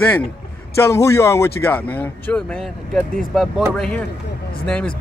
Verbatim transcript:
Then, tell them who you are and what you got, man. Sure, man. I got this bad boy right here. His name is